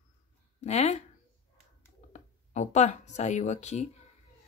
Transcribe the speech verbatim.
né? Opa, saiu aqui.